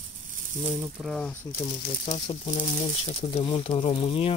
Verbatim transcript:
Noi nu prea suntem învățați să punem mult și atât de mult în România.